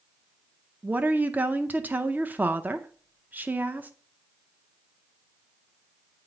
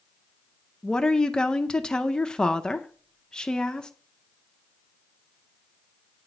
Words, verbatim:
"What are you going to tell your father?" she asked.